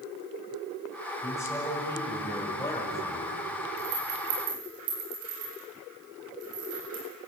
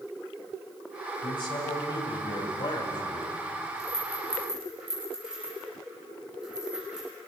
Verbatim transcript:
When several people were invited.